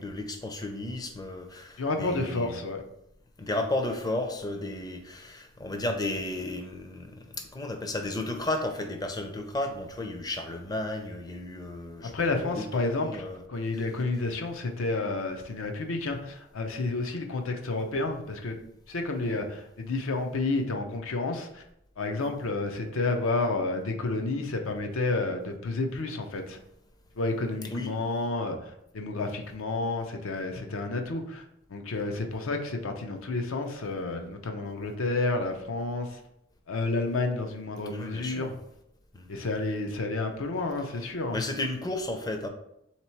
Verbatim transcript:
de l'expansionnisme. Du rapport des, de force, ouais. Des rapports de force, des, on va dire des, comment on appelle ça, des autocrates en fait, des personnes autocrates. Bon, tu vois, il y a eu Charlemagne, il y a eu. Euh, Après, la France, par exemple, euh, quand il y a eu la colonisation, c'était euh, c'était des républiques, hein. Ah, c'est aussi le contexte européen, parce que tu sais, comme les, euh, les différents pays étaient en concurrence, par exemple, euh, c'était avoir euh, des colonies, ça permettait euh, de peser plus en fait. Tu vois, oui. économiquement, euh, démographiquement, c'était c'était un atout. Donc euh, c'est pour ça que c'est parti dans tous les sens, euh, notamment l'Angleterre, la France, euh, l'Allemagne dans une moindre Oui, bien sûr. mesure. Et ça allait, ça allait un peu loin, hein, c'est sûr, Ouais, hein. c'était une course en fait, hein.